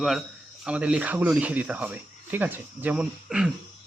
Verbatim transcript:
এবার আমাদের লেখাগুলো লিখে দিতে হবে, ঠিক আছে। যেমন